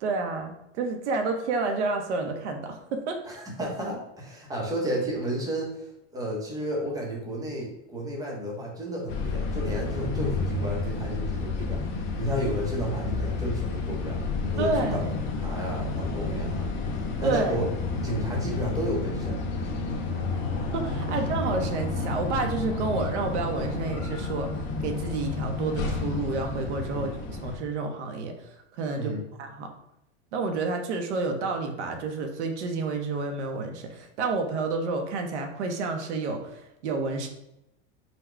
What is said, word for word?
对啊，就是既然都贴了，就让所有人都看到。啊，说起来贴纹身，呃，其实我感觉国内国内外的话真的很不一样，就连这种政府机关对他这个制度不一样。你像有纹身的话，你可能政审都过不了，你会去找对警察呀、找公务员啊。那在对，国警察基本上都有纹身。嗯，哎，真好神奇啊！我爸就是跟我让我不要纹身，也是说给自己一条多的出路，要回国之后从事这种行业，可能就不太嗯。好。但我觉得他确实说的有道理吧，就是所以至今为止我也没有纹身，但我朋友都说我看起来会像是有有纹身